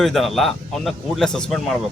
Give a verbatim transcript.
ಇದ್ದಾನಲ್ಲ ಅವನ್ನ ಕೂಡಲೇ ಸಸ್ಪೆಂಡ್ ಮಾಡಬೇಕು.